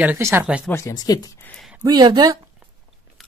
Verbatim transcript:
Sharhlashni boshlaymiz. Ketdik. Bu yerda